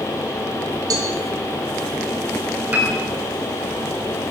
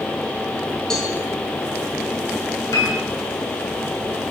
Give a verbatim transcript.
(no speech)